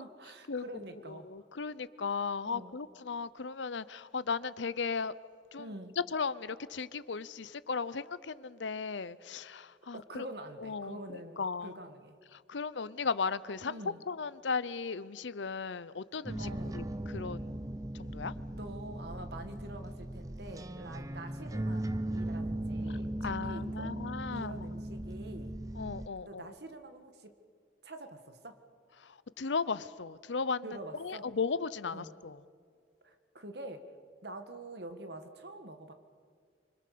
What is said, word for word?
그러니까. 오 그러니까. 아 어. 그렇구나. 그러면은 어 나는 되게 좀 음. 부자처럼 이렇게 즐기고 올 수 있을 거라고 생각했는데 아 어 그러 그러면 안 돼. 어 그러면은 그러니까. 불가능해. 그러면 언니가 말한 그 삼사천 음. 원짜리 음식은 어떤 음식 그런 정도야? 너 아마 많이 들어봤을 텐데 라 나시르막이라든지 아. 짭게이토 이런 음식이 너 어어어. 나시르막 혹시 찾아봤었어? 어 들어봤어. 들어봤는데 어 들어봤어? 먹어보진 어. 않았어. 그게 나도 여기 와서 처음 먹어봤